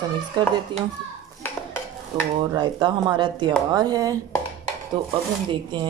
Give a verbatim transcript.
तो मिक्स कर देती हूँ। तो रायता हमारा तैयार है। तो अब हम देखते हैं